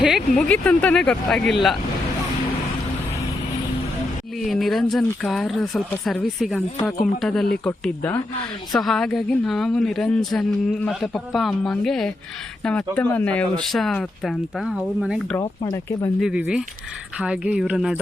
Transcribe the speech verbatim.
ಹೇಗ್ ಮುಗೀತಂತಾನೆ ಗೊತ್ತಾಗಿಲ್ಲ. ಇಲ್ಲಿ ನಿರಂಜನ್ ಕಾರ್ ಸ್ವಲ್ಪ ಸರ್ವಿಸಿಗೆ ಅಂತ ಕುಮಟದಲ್ಲಿ ಕೊಟ್ಟಿದ್ದ. ಸೊ ಹಾಗಾಗಿ ನಾವು ನಿರಂಜನ್ ಮತ್ತೆ ಪಪ್ಪ ಅಮ್ಮಂಗೆ ನಮ್ಮ ಅತ್ತೆ ಮನೆ ಉಷಾ ಅತ್ತೆ ಅಂತ ಅವ್ರ ಮನೆಗೆ ಡ್ರಾಪ್ ಮಾಡಕ್ಕೆ ಬಂದಿದೀವಿ. ಹಾಗೆ ಇವ್ರನ್ನ